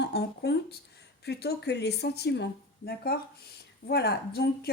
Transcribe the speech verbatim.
en compte plutôt que les sentiments, d'accord? Voilà, donc